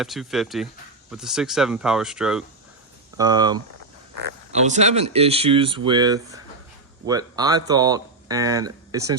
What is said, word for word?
F two fifty with the six seven Power Stroke. Um, I was having issues with what I thought and essentially